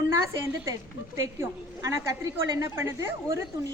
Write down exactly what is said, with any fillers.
ஒன்றா சேர்ந்து தை தைக்கும் ஆனால் கத்திரிக்கோல் என்ன பண்ணுது, ஒரு துணி